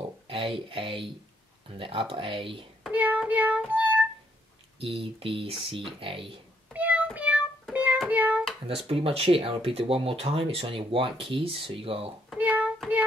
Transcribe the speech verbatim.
A, A, and the upper A. Meow, meow. E, D, C, A. Meow, meow, meow, meow. And that's pretty much it. I'll repeat it one more time. It's only white keys, so you go